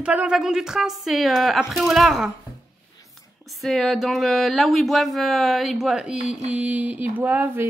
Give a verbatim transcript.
Pas dans le wagon du train, c'est euh, après Olar. C'est euh, dans le là où ils boivent, euh, ils, boivent ils, ils, ils boivent et